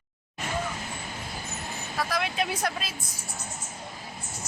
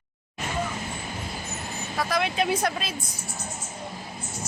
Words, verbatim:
Tatawid kami sa bridge.